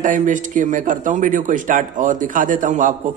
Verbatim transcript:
time waste किए मैं करता हूँ वीडियो को स्टार्ट और दिखा देता हूँ आपको